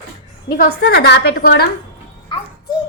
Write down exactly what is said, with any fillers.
నీకు వస్తుందా దాపెట్టుకోవడం?